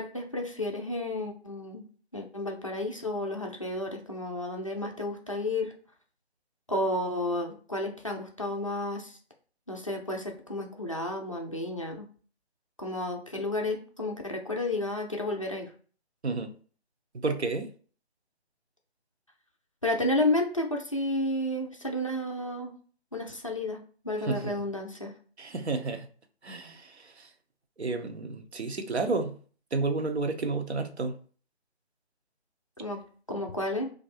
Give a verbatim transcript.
¿Prefieres en, en Valparaíso o los alrededores? Como a dónde más te gusta ir o cuáles te han gustado más, no sé, puede ser como en Curado o en Viña, ¿no? Como qué lugares como que recuerdo y diga, "Ah, quiero volver a ir". Ujú. ¿Por qué? Para tenerlo en mente por si sale una, una salida, valga la redundancia. Em, sí, sí, claro. Tengo algunos lugares que me gustan harto. ¿Como, como cuáles?